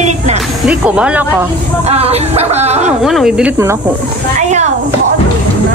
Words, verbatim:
delete na. Hindi ko, bahala ka. Ah. Ano, ano, i-delete mo na ako. Ayaw.